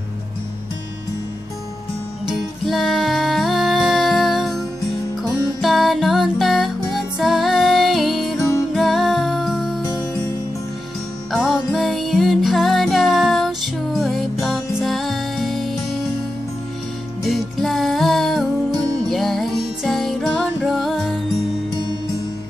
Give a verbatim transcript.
ดึกแล้วคงตานอนแต่หัวใจรุ่มเร้าออกมายืนหาดาวช่วยปลอบใจดึกแล้ววุ่นใหญ่ใจร้อนรน